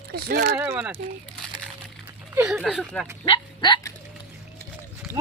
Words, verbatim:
Iya, mana? Lah, lah.